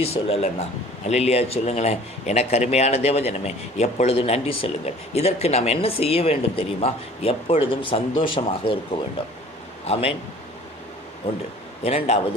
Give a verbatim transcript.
சொல்லலைன்னா அல்லேலூயா சொல்லுங்களேன். எனக்கு அருமையான தேவஜனமே, எப்பொழுதும் நன்றி சொல்லுங்கள். இதற்கு நாம் என்ன செய்ய வேண்டும் தெரியுமா? எப்பொழுதும் சந்தோஷமாக இருக்க வேண்டும். ஆமென். ஒன்று. இரண்டாவது,